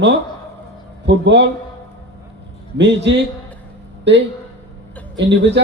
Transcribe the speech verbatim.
football, music, individual